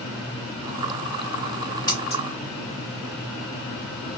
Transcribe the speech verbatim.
(no speech)